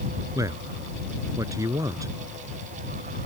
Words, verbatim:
Well, what do you want?